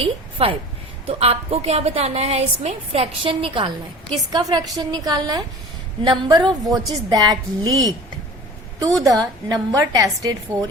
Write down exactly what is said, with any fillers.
Five. तो आपको क्या बताना है, इसमें फ्रैक्शन निकालना है। किसका फ्रैक्शन निकालना है? Number of watches that leaked to the number tested for